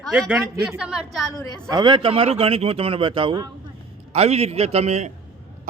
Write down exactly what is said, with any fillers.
એક ગણિત ચાલુ રહેશે. હવે તમારું ગણિત હું તમને બતાવું. આવી જ રીતે તમે